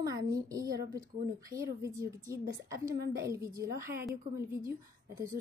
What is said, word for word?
عاملين ايه؟ يا رب تكونوا بخير وفيديو جديد. بس قبل ما ابدا الفيديو، لو هيعجبكم الفيديو ما تنسوش